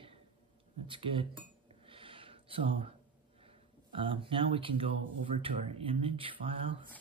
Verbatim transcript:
That's good. So um, now we can go over to our image file